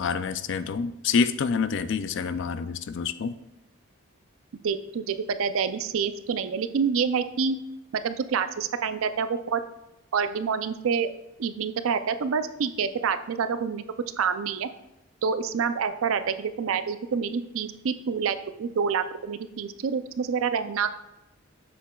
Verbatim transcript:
बाहर भेजते हैं तो सेफ तो है ना दिल्ली, जैसे अगर बाहर भेजते तो उसको। देख तुझे भी पता है दिल्ली सेफ तो नहीं है, लेकिन ये है कि मतलब जो क्लासेस का टाइम रहता है वो बहुत अर्ली मॉर्निंग से इवनिंग तक रहता है, तो बस ठीक है, फिर रात में ज़्यादा घूमने का कुछ काम नहीं है। तो इसमें अब ऐसा रहता है कि जैसे मैं गई थी तो मेरी फीस थी टू लाख रुपीज़, दो लाख रुपये मेरी फीस थी, और उसमें से मेरा रहना